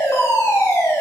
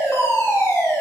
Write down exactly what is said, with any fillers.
(no speech)